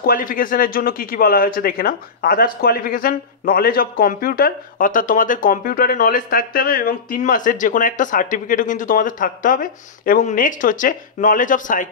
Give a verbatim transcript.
কোয়ালিফিকেশনের জন্য কি কি বলা হয়েছে দেখে নাও। Others qualification knowledge of computer, অর্থাৎ তোমাদের কম্পিউটারে নলেজ থাকতে হবে এবং তিন মাসের যে কোনো একটা সার্টিফিকেটও কিন্তু তোমাদের থাকতে হবে। এবং নেক্সট হচ্ছে নলেজ অফ সাইকেল